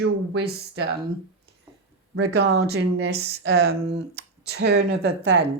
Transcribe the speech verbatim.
your wisdom regarding this um, turn of events.